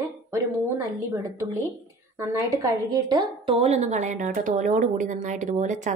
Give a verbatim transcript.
ഒരു മൂന്നല്ലി വെളുത്തുള്ളി നന്നായിട്ട് കഴുകിയിട്ട് തോലൊന്നും കളയണ്ട കേട്ടോ. തോലോട് കൂടി നന്നായിട്ട് ഇതുപോലെ ചത